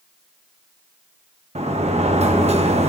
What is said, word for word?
(no speech)